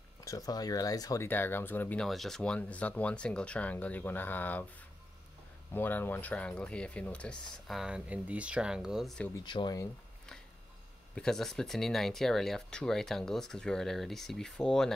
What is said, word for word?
So far you realize how the diagram is going to be now. It's just one, it's not one single triangle. You're going to have more than one triangle here if you notice, and in these triangles they'll be joined. Because of splitting the ninety, I really have two right angles, because we already already see before